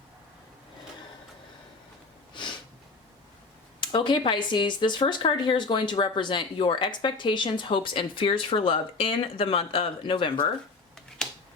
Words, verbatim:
Okay, Pisces, this first card here is going to represent your expectations, hopes, and fears for love in the month of November.